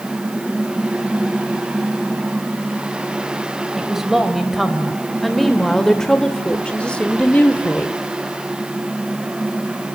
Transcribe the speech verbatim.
It was long in coming, and meanwhile their troubled fortunes assumed a new phase.